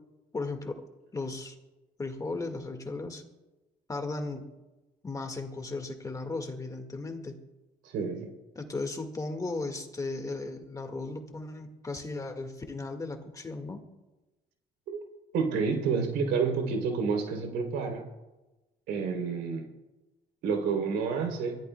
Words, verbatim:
Por ejemplo, los frijoles, las habichuelas, tardan más en cocerse que el arroz, evidentemente. Sí, Entonces supongo, este, eh, el arroz lo ponen casi al final de la cocción, ¿no? ok, te voy a explicar un poquito cómo es que se prepara. Em, lo que uno hace